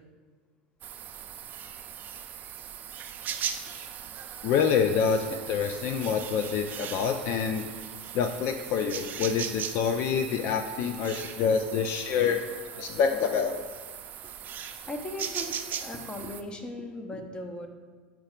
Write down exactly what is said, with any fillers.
Really, that's interesting. What was it about? And the click for you? What is the story, the acting, or just the sheer spectacle? I think it was a combination, but the word